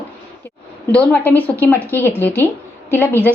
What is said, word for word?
दोन वाट्या मी सुकी मटकी घेतली होती, तिला भिजत